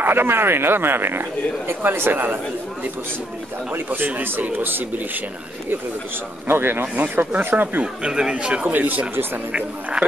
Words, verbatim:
Ah, dammela penna, dammela penna. E quali sì. saranno le possibilità? Quali possono sì, essere i possibili scenari? Io credo che sono. No, che no, non, so, non sono più. Come dice giustamente Mario.